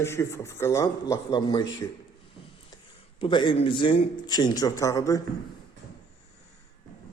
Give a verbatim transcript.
Şu fıfkalan laklanma işi. Bu da evimizin ikinci otağıdır.